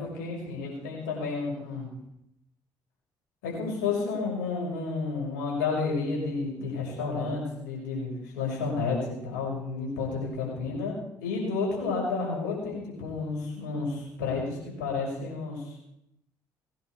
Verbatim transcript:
Porque, enfim, ele tem também um, um- é como se fosse um- um- um- uma galeria de, de restaurantes, de, de lanchonetes e tal, em Ponta de Campina. E do outro lado da rua tem tipo uns, uns prédios que parecem uns